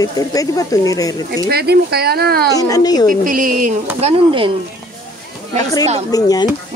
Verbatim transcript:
Pwede ba ito nire-retain? Eh, pwede mo kaya na in, ano yun? Pipiliin. Ganun din. May acrylic din yan?